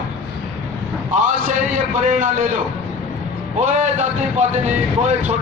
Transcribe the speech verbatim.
आज से ये प्रेरणा ले लो, कोई जाति पाति नहीं, कोई